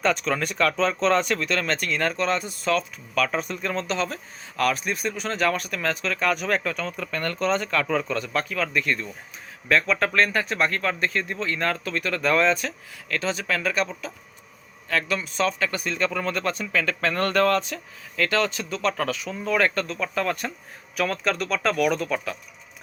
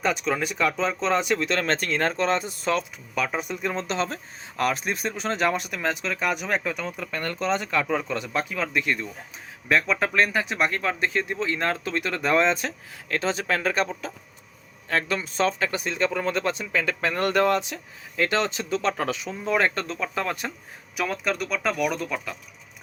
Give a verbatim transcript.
কাজ করা, নিচে কাটওয়ার্ক করা আছে, ভিতরে ম্যাচিং ইনার করা আছে, সফট বাটার সিল্কের মধ্যে হবে। আর স্লিভসের পিছনে জামার সাথে ম্যাচ করে কাজ হবে, একটা চমৎকার প্যানেল করা আছে, কাটওয়ার্ক করা আছে। বাকি পার্ট দেখিয়ে দিব, ব্যাক পার্টটা প্লেন থাকছে, বাকি পার্ট দেখিয়ে দিব। ইনার তো ভিতরে দেওয়া আছে। এটা হচ্ছে প্যান্টের কাপড়টা, একদম সফট একটা সিল্ক কাপড়ের মধ্যে পাচ্ছেন, প্যান্টে প্যানেল দেওয়া আছে। এটা হচ্ছে দুপাট্টাটা, সুন্দর একটা দুপাট্টা পাচ্ছেন, চমৎকার দুপাট্টা, বড় দুপাট্টা।